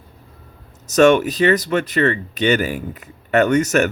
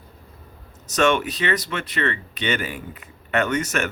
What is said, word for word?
So here's what you're getting, at least at